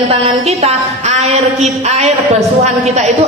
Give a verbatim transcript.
tangan kita, air kita, air basuhan kita itu